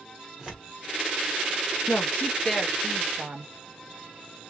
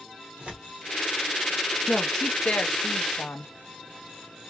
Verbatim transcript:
No, keep there, please, Tom.